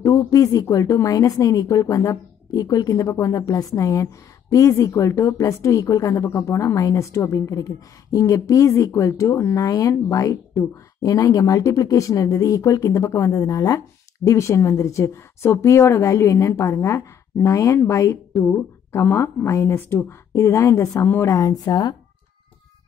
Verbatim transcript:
Two P is equal to minus nine ஈக்குவலுக்கு வந்தால் equal இந்த பக்கம் வந்தால் plus nine, B is equal to plus two ஈக்குவலுக்கு அந்த பக்கம் போனால் மைனஸ் டூ அப்படின்னு கிடைக்குது. இங்கே B is equal to nine by two, ஏன்னா இங்கே மல்டிப்ளிகேஷன் இருந்தது, ஈக்குவலுக்கு இந்த பக்கம் வந்ததுனால டிவிஷன் வந்துருச்சு. ஸோ பியோட வேல்யூ என்னன்னு பாருங்கள், nine by two comma minus two. இதுதான் இந்த சம்மோட ஆன்சர்.